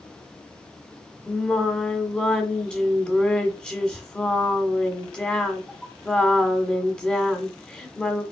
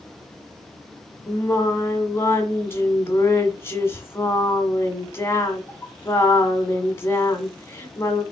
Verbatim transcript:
My London Bridge is falling down, falling down. My